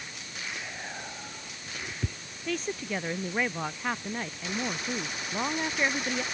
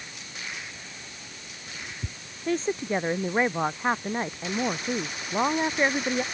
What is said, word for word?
They sit together in the Rehbock half the night and more too, long after everybody else